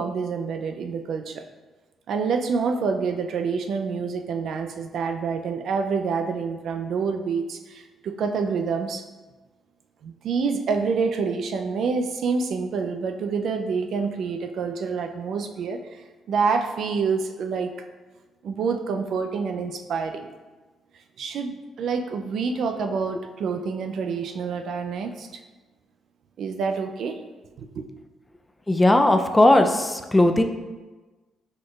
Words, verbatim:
How this embedded in the culture. And let's not forget the traditional music and dances that brighten every gathering from dole beats to Kathak rhythms. These everyday traditions may seem simple, but together they can create a cultural atmosphere that feels like both comforting and inspiring. Should like we talk about clothing and traditional attire next? Is that okay? Yeah, of course. Clothing